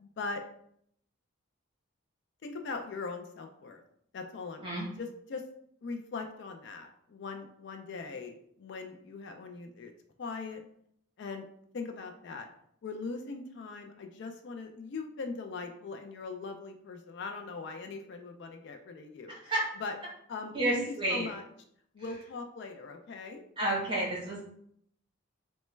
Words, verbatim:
But think about your own self-worth. That's all I'm Mhm. just just reflect on that one one day when you have when you it's quiet and think about that. We're losing time. I just wanna you've been delightful and you're a lovely person. I don't know why any friend would wanna get rid of you. But, um, You're thank you so sweet. much. We'll talk later, okay? Okay, this was